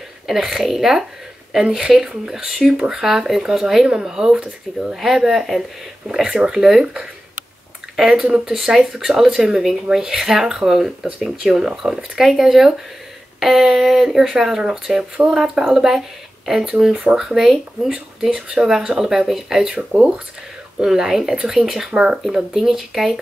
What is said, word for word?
En een gele. En die gele vond ik echt super gaaf. En ik had al helemaal in mijn hoofd dat ik die wilde hebben. En vond ik echt heel erg leuk. En toen op de site had ik ze alle twee in mijn winkelmandje gedaan. Gewoon, dat vind ik chill om dan gewoon even te kijken en zo. En eerst waren er nog twee op voorraad bij allebei. En toen vorige week, woensdag of dinsdag of zo, waren ze allebei opeens uitverkocht. Online. En toen ging ik zeg maar in dat dingetje kijken